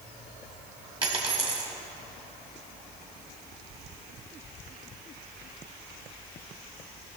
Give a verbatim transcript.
(no speech)